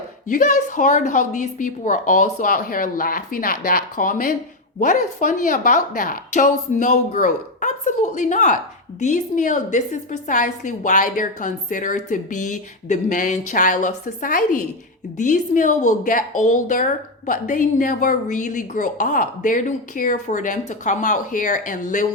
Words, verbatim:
You guys heard how these people were also out here laughing at that comment? What is funny about that? Shows no growth. Absolutely not. These males, this is precisely why they're considered to be the man child of society. These males will get older, but they never really grow up. They don't care for them to come out here and live